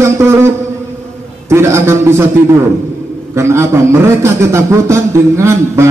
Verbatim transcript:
yang turut tidak akan bisa tidur. Karena apa? Mereka ketakutan dengan